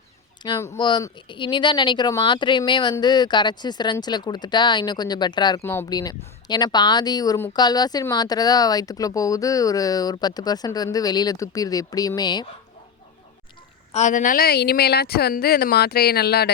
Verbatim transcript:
அ ஒ இனிதான் நினைக்கிறோம் மாத்திரையுமே வந்து கரைச்சு சிரஞ்சில குடுத்துட்டா இன்னும் கொஞ்சம் பெட்டரா இருக்குமோ அப்படின்னு. ஏன்னா பாதி ஒரு முக்கால்வாசி மாத்திரை தான் வயித்துக்குள்ள போகுது. ஒரு ஒரு பத்து பர்சன்ட் வந்து வெளியில துப்பிருது எப்படியுமே. அதனால இனிமேலாச்சும் வந்து அந்த மாத்திரைய நல்லா